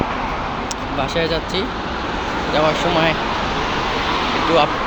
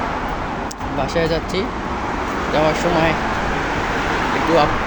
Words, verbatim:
বাসায় যাচ্ছি, যাওয়ার সময় একটু